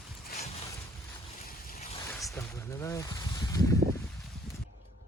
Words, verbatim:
Ось так виглядає.